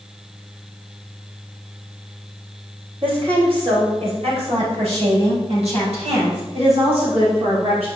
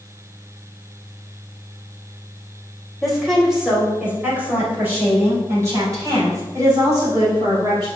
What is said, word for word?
This kind of soap is excellent for shaving and chapped hands. It is also good for a ruptured